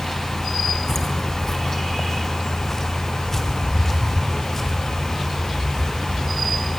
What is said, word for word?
(no speech)